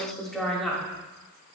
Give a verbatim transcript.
was drying up.